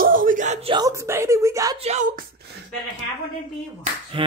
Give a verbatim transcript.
Oh, we got jokes, baby. We got jokes. Better have one than be one.